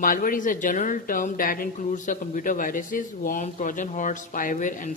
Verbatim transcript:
Malware is a general term that includes the computer viruses, worm, Trojan horse, spyware, and